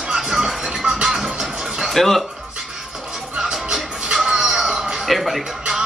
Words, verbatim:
Hey, look. Everybody.